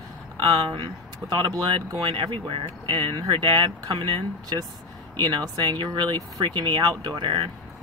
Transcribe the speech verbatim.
um, with all the blood going everywhere, and her dad coming in just, you know, saying, "You're really freaking me out, daughter."